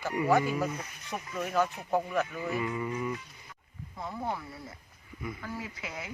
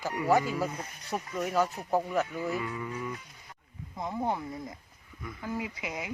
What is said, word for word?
กับหัวที่มันสุกเลยเนาะสุกกองเลือดเลยหอมหอมนี่เนี่ยมันมีแผล